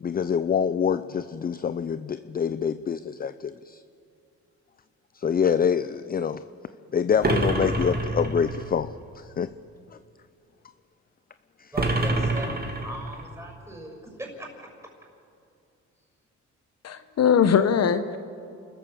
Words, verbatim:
because it won't work just to do some of your day-to-day business activities. So yeah, they, you know, they definitely gonna make you up to upgrade your phone. All right.